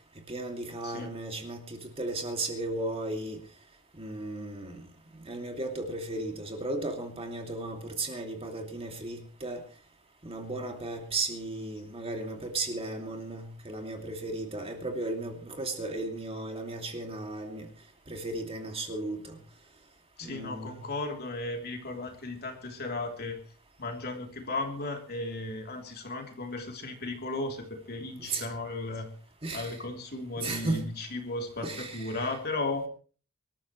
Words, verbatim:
è pieno di carne, ci metti tutte le salse che vuoi, mm, è il mio piatto preferito, soprattutto accompagnato con una porzione di patatine fritte, una buona Pepsi, magari una Pepsi Lemon, che è la mia preferita, è proprio il mio, questo è il mio, è la mia cena il mio- preferita in assoluto. Sì, no, Mm, concordo e mi ricordo anche di tante serate mangiando kebab e anzi sono anche conversazioni pericolose perché incitano al, al consumo di, di cibo spazzatura, però